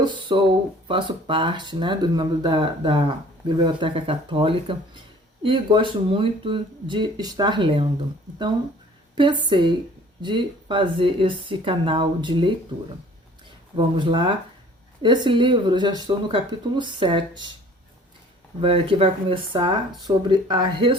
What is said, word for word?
Eu sou, faço parte, né, dos membros da, da Biblioteca Católica e gosto muito de estar lendo. Então, pensei de fazer esse canal de leitura. Vamos lá. Esse livro, já estou no capítulo sete, vai, que vai começar sobre a